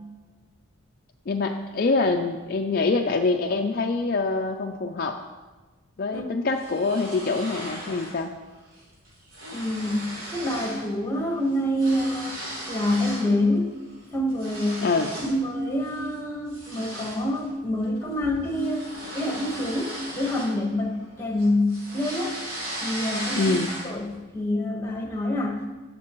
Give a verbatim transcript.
Nhưng mà ý là em nghĩ là tại vì em thấy ờ, không phù hợp với tính cách của hai chị chủ này hả? Hay sao? Ừ. Cái bài của hôm nay ờ, là em đến xong rồi ừ. mới uh, mới có mới có mang cái cái ống xuống cái hầm để bật đèn lên á thì, ừ. thì bà ấy nói là